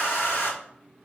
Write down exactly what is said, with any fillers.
(no speech)